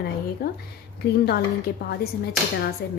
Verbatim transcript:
बनाइएगा। क्रीम डालने के बाद इसे मैं अच्छी तरह से